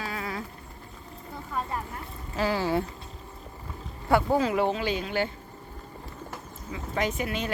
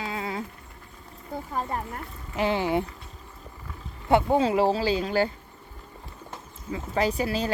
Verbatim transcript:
ตัวขาวดำนะเออผักบุ้งโลงเหลงเลยไปเส้นนี้